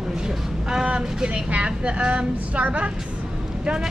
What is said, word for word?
Um, do they have the um, Starbucks donut